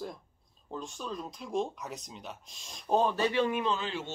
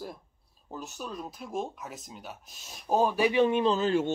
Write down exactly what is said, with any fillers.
없어요. 오늘 수도를 좀 틀고 가겠습니다. 어, 내병님 오늘 요거